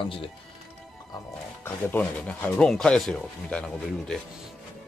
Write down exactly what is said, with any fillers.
感じで、あの、かけとんやけどね、はい、ローン返せよ、みたいなこと言うて、